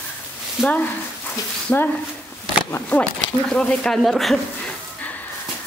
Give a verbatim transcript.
Да, да. Ой, не трогай камеру.